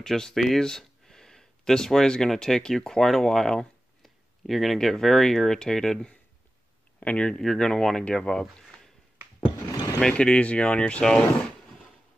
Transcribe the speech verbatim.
just these. This way is going to take you quite a while. You're going to get very irritated, and you're, you're going to want to give up. Make it easy on yourself.